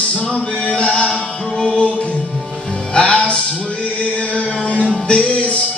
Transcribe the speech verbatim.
Some of it I've broken, I swear on the day.